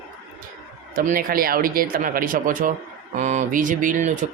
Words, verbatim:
તમને ખાલી આવડી જાય તમે કરી શકો છો. વીજ બિલનું